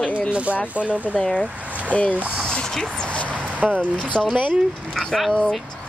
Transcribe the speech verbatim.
And the black one over there is um, Solomon. So